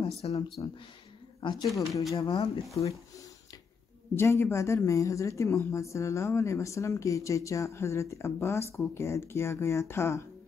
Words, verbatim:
वसल्लम सुन अच्छा गोबरू जवाब इतपुट जंग बदर में हज़रत मोहम्मद सल्लल्लाहु अलैहि वसल्लम के चचा हज़रत अब्बास को कैद किया गया था।